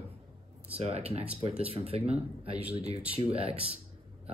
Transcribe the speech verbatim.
So I can export this from Figma. I usually do two X